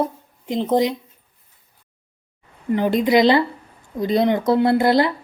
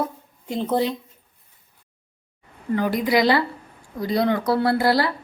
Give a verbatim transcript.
ತಿನ್ಕೋರಿ. ನೋಡಿದ್ರಲ್ಲ, ವಿಡಿಯೋ ನೋಡ್ಕೊಂಬಂದ್ರಲ್ಲ.